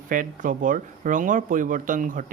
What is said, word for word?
Fat দ্ৰৱৰ ৰঙৰ পৰিৱৰ্তন ঘটে।